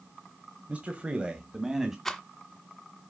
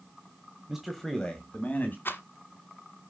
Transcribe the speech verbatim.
Mister Freeley, the manager.